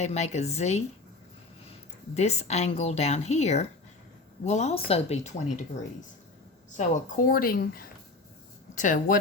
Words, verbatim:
make a Z, this angle down here will also be twenty degrees. So according to what